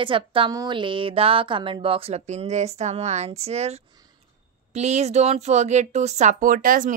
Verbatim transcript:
చెప్తాము లేదా కమెంట్ బాక్స్లో పిన్ చేస్తాము answer. Please don't forget to support us.